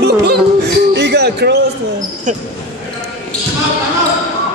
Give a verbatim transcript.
He got crossed, man.